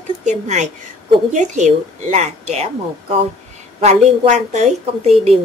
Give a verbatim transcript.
thức game này cũng giới thiệu là trẻ mồ côi và liên quan tới công ty điều